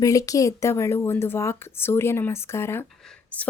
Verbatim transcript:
ಬೆಳಿಗ್ಗೆ ಎದ್ದವಳು ಒಂದು ವಾಕ್, ಸೂರ್ಯ ನಮಸ್ಕಾರ, ಸ್ವ